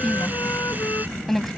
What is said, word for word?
Yun lang. Ano?